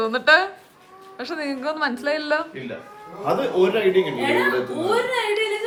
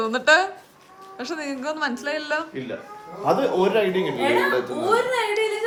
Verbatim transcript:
എന്നിട്ട് പക്ഷെ നിങ്ങൾക്കൊന്നും മനസ്സിലായില്ലോ.